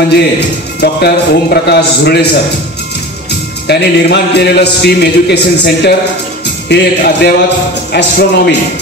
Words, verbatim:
म्हणजे doctor Omprakash झुरळे sir, त्यांनी निर्माण केलेलं स्टीम एज्युकेशन सेंटर हे एक अद्ययावत ॲस्ट्रॉनॉमी